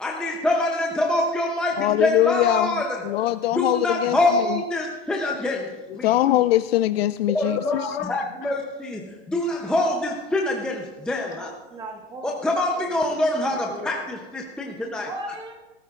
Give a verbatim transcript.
I need somebody to come off your mic and say, Lord, Lord, don't hold it against me. This sin against me. Don't hold this sin against me, Jesus. Lord, have mercy. Do not hold this sin against them. Oh, come on, we're going to learn how to practice this thing tonight.